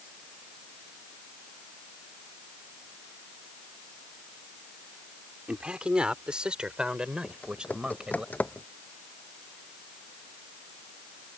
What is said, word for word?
In packing up, the sister found a knife which the monk had left.